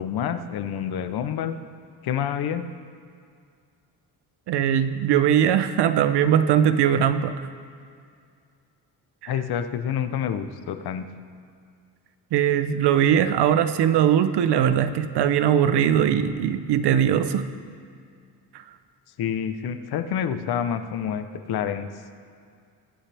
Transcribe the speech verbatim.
más, el mundo de Gumball. ¿Qué más había? Eh, yo veía también bastante Tío Grampa. Ay, sabes que ese nunca me gustó tanto. Eh, lo vi ahora siendo adulto y la verdad es que está bien aburrido y, y- y tedioso. Sí, sí, ¿sabes qué me gustaba más como este Clarence?